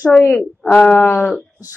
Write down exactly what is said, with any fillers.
অবশ্যই